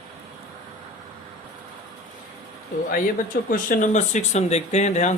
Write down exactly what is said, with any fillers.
तो आइए बच्चों क्वेश्चन नंबर सिक्स हम देखते हैं ध्यान